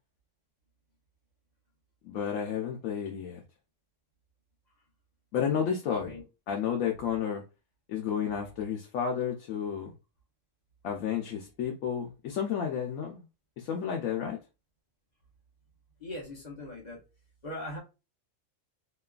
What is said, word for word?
but I haven't played it yet. But I know the story. I know that Connor is going after his father to avenge his people. It's something like that, no? It's something like that, right? Yes, it's something like that. But I have